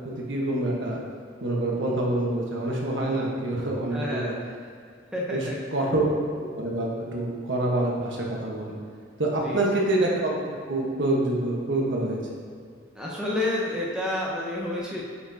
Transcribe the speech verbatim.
প্রতি কিরকম একটা মনে করেন পন্থা অবলম্বন করছে। অনেক সময় হয় না? কেউ অনেক হ্যাঁ, হ্যাঁ। বেশ কঠোর করে বা একটু কড়া বা ভাষায় কথা বলে। তো জি, আপনার জি। ক্ষেত্রে এটা কতটুকু প্রয়োগযোগ্য প্রয়োগ করা হয়েছে? আসলে এটা মানে হয়েছে